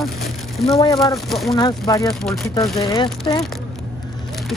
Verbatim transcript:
Me voy a llevar unas varias bolsitas de este. Y